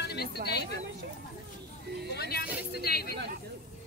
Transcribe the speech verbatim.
Mister David. Going down to Mister David.